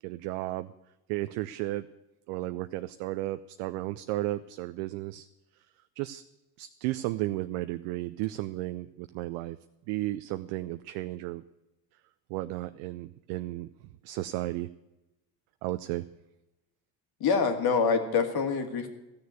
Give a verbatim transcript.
get a job, get an internship, or like work at a startup, start my own startup, start a business. Just do something with my degree, do something with my life, be something of change or whatnot in in society, I would say. Yeah, no, I definitely agree